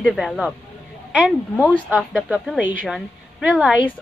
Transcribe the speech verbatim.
developed, and most of the population relies